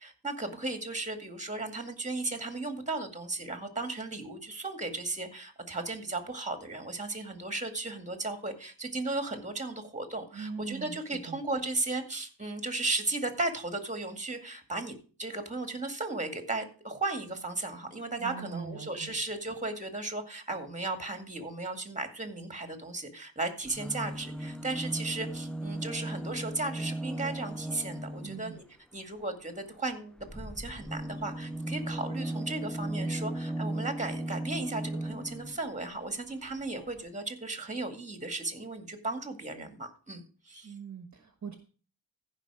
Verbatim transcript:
那可不可以就是比如说让他们捐一些他们用不到的东西，然后当成礼物去送给这些，呃，条件比较不好的人。我相信很多社区、很多教会最近都有很多这样的活动。我觉得嗯，就可以通是的。过这些，嗯，就是实际的带头的作用，去把你这个朋友圈的氛围给带换一个方向哈。因为大家可能哦，无所事了解。事，就会觉得说，哎，我们要攀比，我们要去买最名牌的东西来体现价值。但是其实，嗯，就是很多时候价值是不应该这样体现的。我觉得你你如果觉得换一个朋友圈很难的话，你可以考虑从这个方面说，哎，我们来改改变一下这个朋友圈的氛围哈。我相信他们也会觉得这个是很有意义的事情，因为你去帮助别人嘛，嗯。嗯，我觉